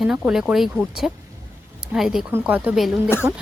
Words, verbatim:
না, কোলে করেই ঘুরছে। আর দেখুন কত বেলুন, দেখুন